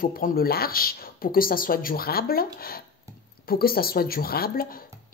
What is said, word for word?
Il faut prendre le large pour que ça soit durable. Pour que ça soit durable,